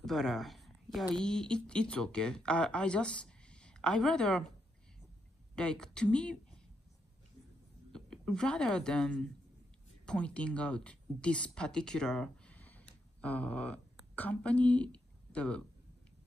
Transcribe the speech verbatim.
but uh, yeah, it, it's okay. I, I just, I rather, like, to me, rather than pointing out this particular uh, company, the